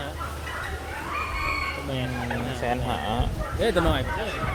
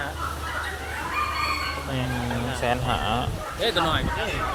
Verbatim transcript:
แสนหาเอ้ตัวหน่อย